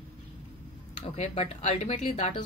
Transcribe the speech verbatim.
Okay, but ultimately that is